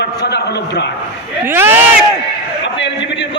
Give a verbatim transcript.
Godfather হলো Brad. আপনি এলজিবিটির